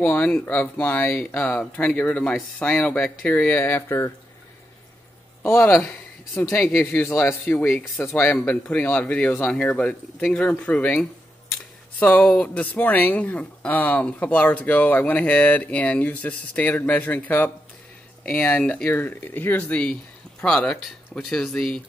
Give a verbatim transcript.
One of my uh, trying to get rid of my cyanobacteria after a lot of some tank issues the last few weeks. That's why I haven't been putting a lot of videos on here, but things are improving. So this morning, um, a couple hours ago, I went ahead and used just a standard measuring cup, and here, here's the product, which is the